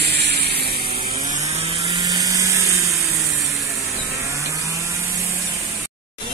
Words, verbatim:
(no speech)